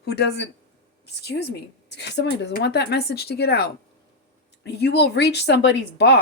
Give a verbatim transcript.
who doesn't, excuse me, somebody doesn't want that message to get out. You will reach somebody's boss